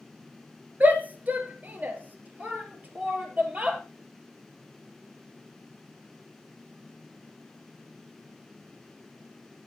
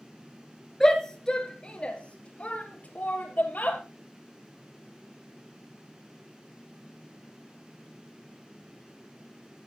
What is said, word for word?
Mister Penis turned toward the mountain.